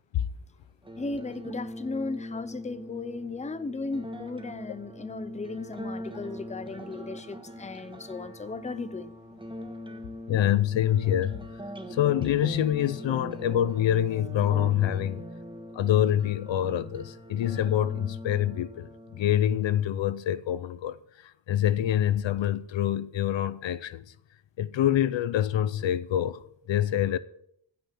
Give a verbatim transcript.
Hey, very good afternoon. How's the day going? Yeah, I'm doing good and you know, reading some articles regarding leaderships and so on. So, what are you doing? Yeah, I'm same here. So leadership is not about wearing a crown or having authority over others. It is about inspiring people, guiding them towards a common goal, and setting an example through your own actions. A true leader does not say go; they say let.